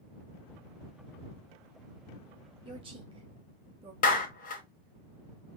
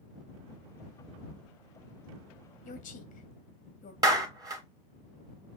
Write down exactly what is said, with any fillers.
your cheek, your